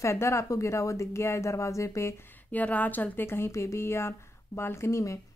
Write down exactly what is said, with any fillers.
feather आपको गिरा हुआ दिख गया है दरवाजे पे या राह चलते कहीं पे भी या बालकनी में,